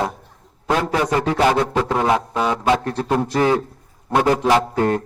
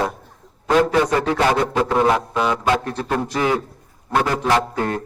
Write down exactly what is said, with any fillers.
पण त्यासाठी कागदपत्र लागतात, बाकीची तुमची मदत लागते.